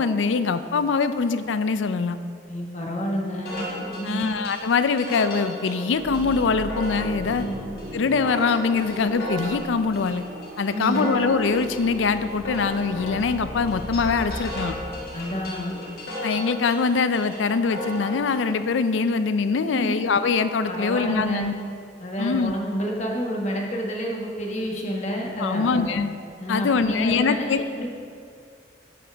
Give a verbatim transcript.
வந்து எங்க அப்பா, அம்மாவே புரிஞ்சுக்கிட்டாங்கன்னே சொல்லலாம். ஐயோ! பரவால்லங்க. ஆ அந்த மாதிரி க வ பெரிய காம்பவுண்ட் வால் இருக்குங்க. ஏதா திருடன் வர்றான் அப்படிங்கிறதுக்காக பெரிய காம்பவுண்ட் வாலு. அந்த காம்பவுண்ட் வால ஒரே ஒரு சின்ன கேட் போட்டு நாங்க இல்லன்னா எங்க அப்பா மொத்தமாவே அடைச்சிருக்கலாம். அதான். அ எங்களுக்காக வந்து அத திறந்து வச்சிருந்தாங்க. நாங்க ரெண்டு பேரும் இங்கேருந்து வந்து நின்னு அவ என் தோட்டத்திலயோ இல்ல பரவால்லங்க. நாங்க அதான் ம். உங்களுக்காக இவ்வளோ மெனக்கெடுதலே ரொம்ப பெரிய விஷயம் இல்ல. அதான். ஆமாங்க. அது ம். ஒண்ணு. ஏன்னா எனக்கு